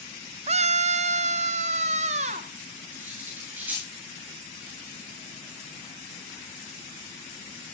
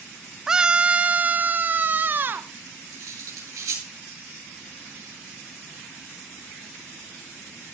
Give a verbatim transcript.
(no speech)